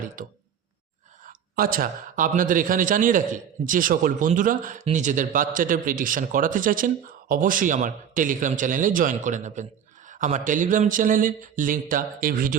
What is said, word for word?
নির্ধারিত। আচ্ছা, আপনাদের এখানে জানিয়ে রাখি, যে সকল বন্ধুরা নিজেদের বার্থ চার্টের প্রেডিকশন করাতে চাইছেন অবশ্যই আমার টেলিগ্রাম চ্যানেলে জয়েন করে নেবেন। আমার টেলিগ্রাম চ্যানেলের লিঙ্কটা এই ভিডিও